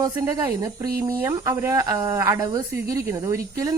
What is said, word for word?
കസ്റ്റമേഴ്സിന്റെ കയ്യിൽ നിന്ന് പ്രീമിയം അവര് അടവ് സ്വീകരിക്കുന്നത് ഒരിക്കലും